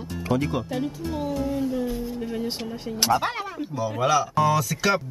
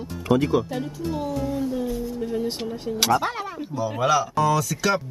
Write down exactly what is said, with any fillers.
On dit quoi? Salut tout le monde, bienvenue sur ma chaîne. Ah bah là, bon voilà, on se capte.